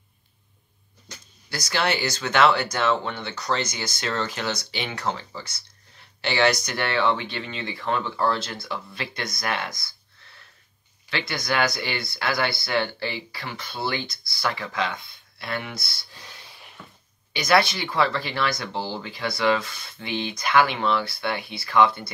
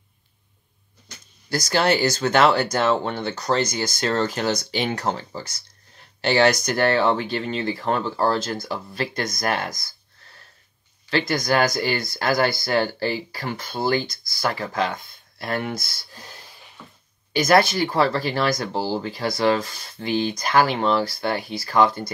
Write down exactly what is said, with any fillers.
This guy is without a doubt one of the craziest serial killers in comic books. Hey guys, today I'll be giving you the comic book origins of Victor Zsasz. Victor Zsasz is, as I said, a complete psychopath, and is actually quite recognizable because of the tally marks that he's carved into